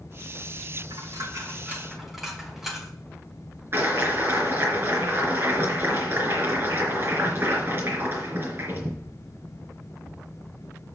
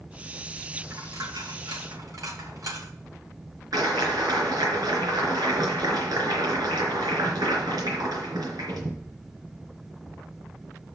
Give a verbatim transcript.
(no speech)